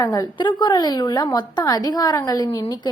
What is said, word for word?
திருக்குறளில் உள்ள மொத்த அதிகாரங்களின் எண்ணிக்கை